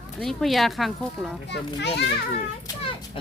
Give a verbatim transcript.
อันนี้พญาคางคกเหรอ